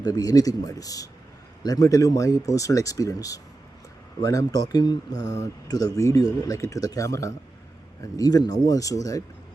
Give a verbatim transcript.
maybe anything might is. Let me tell you my personal experience. When I'm talking uh, to the video, like to the camera, and even now also, that